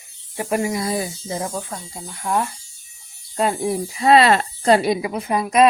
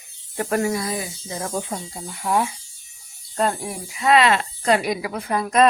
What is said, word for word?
จะเป็นยังไงเดี๋ยวเราไปฟังกันนะคะก่อนอื่นถ้าก่อนอื่นจะไปฟังก็